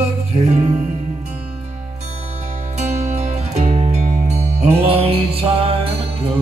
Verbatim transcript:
loved him a long time ago.